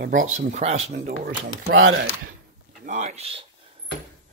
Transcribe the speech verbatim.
I brought some Craftsman doors on Friday. Nice.